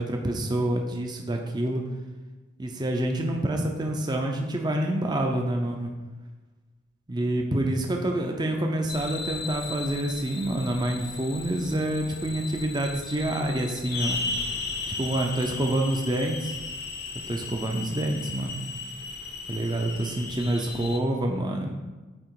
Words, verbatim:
outra pessoa, disso, daquilo. E se a gente não presta atenção, a gente vai no embalo, né, mano? E por isso que eu, tô, eu tenho começado a tentar fazer assim, mano, a mindfulness é tipo em atividades diárias, assim, ó. Tipo, mano, tô escovando os dentes. Eu tô escovando os dentes, mano. Tá ligado? Eu tô sentindo a escova, mano.